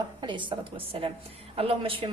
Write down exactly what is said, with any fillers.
عليه الصلاة والسلام. اللهم اشف